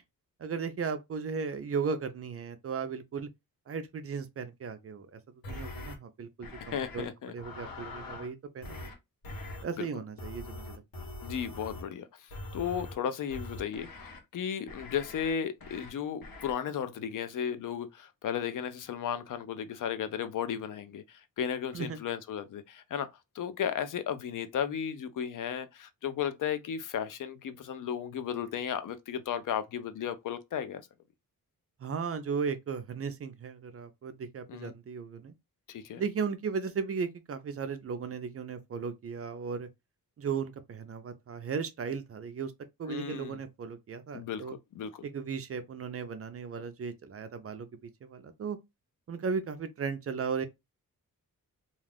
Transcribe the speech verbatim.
अगर देखिए आपको जो है योगा करनी है, तो आप बिल्कुल टाइट फिट जीन्स पहन के आ गए हो, ऐसा तो नहीं होगा ना। हाँ, बिल्कुल जो कंफर्टेबल कपड़े हो गए, आपको लगेगा वही तो पहना है। ऐसा ही बिल्कुल। होना चाहिए जो मुझे लगता है। जी, बहुत बढ़िया। तो थोड़ा-सा ये भी बताइए कि जैसे जो पुराने तौर-तरीके हैं, ऐसे लोग पहले देखे ना, ऐसे सलमान खान को देख के सारे कहते रहे बॉडी बनाएँगे, कहीं न कहीं उनसे इन्फ्लुएंस हो जाते थे, है ना? तो क्या ऐसे अभिनेता भी जो कोई हैं, जो आपको लगता है कि फैशन की पसंद लोगों की बदलते हैं या व्यक्तिगत तौर पे आपकी बदली, आपको लगता है क्या ऐसा कभी? हाँ, जो एक हनी सिंह है, अगर आप देखिए आपने हुँ, हुँ। जानते ही होंगे उन्हें। ठीक है। देखिए उनकी वज़ह से भी देखिए काफ़ी सारे लोगों ने देखिए उन्हें फ़ॉलो किया और जो उनका पहनावा था, हेयर स्टाइल था, देखिए उस तक को भी देखिए लोगों ने हुँ, फ़ॉलो किया था। जो बिल्कुल, बिल्कुल। एक वी शेप उन्होंने बनाने वाला जो ये चलाया था बालों के पीछे वाला, तो उनका भी काफ़ी ट्रेंड चला और एक